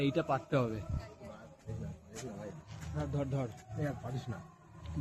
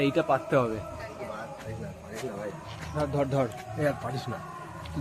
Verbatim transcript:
এইটা পারতে হবে। ধর ধর ধর, পারিস না।